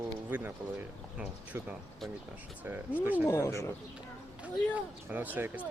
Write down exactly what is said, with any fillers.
Видно, коли, ну, чутно, помітно, що це штучний інтелект зробив. Воно все якось